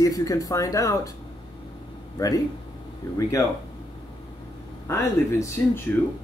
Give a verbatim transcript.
See if you can find out. Ready? Here we go. I live in Hsinchu.